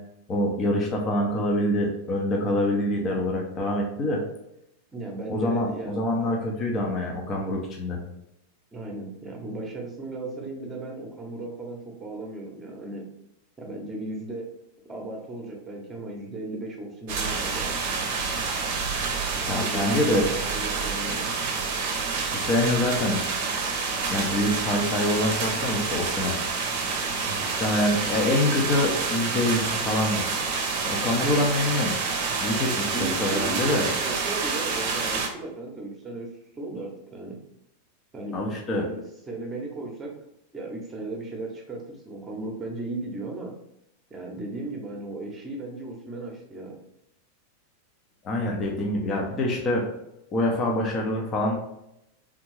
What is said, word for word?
o yarışta falan kalabildi, önde kalabildi lider olarak devam etti de. Ya O bence zaman o ya zamanlar kötüydü ama yani Okan Buruk için de. aynen. Ya bu başarısının Galatasaray'ın bir de ben Okan Burak'a falan çok bağlamıyorum ya. Hani ya bence bir yüzde abartı olacak belki ama yüzde elli beş Osimhen'in bence Yani bence de başarısının olduğunu düşünüyorum. bu sene zaten yani büyük pay sahibi olan şartlar mı o sene? Muhtemelen e, en kötü yüzde yüz falan. Okan Buruk bilmiyorum. İyi kesinlikle bence de. Alıştı da kanka üç sene üst üste oldu artık yani. Yani Alıştı. senemeni koysak ya üç senede bir şeyler çıkartırsın. Okan Buruk bence iyi gidiyor ama yani dediğim gibi hani o eşiği bence Osimhen açtı ya. Aynen dediğin gibi. Ya bir de işte UEFA başarıları falan